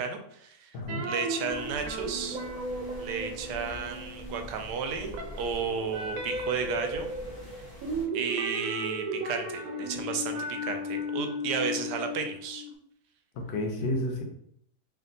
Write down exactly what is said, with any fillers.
Le echan nachos, le echan guacamole o pico de gallo y picante, le echan bastante picante u- y a veces jalapeños. Ok, sí, eso sí.